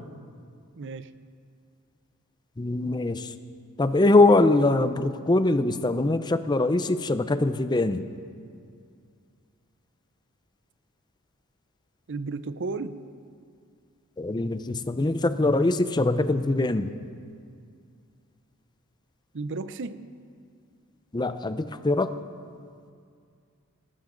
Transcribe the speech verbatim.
ماشي. ماشي. طب ايه هو البروتوكول اللي بيستخدموه بشكل رئيسي في شبكات الفي بي ان؟ البروتوكول. اللي بيستخدموه بشكل رئيسي في شبكات الفي بي ان. البروكسي. لا، اديك اختيارات.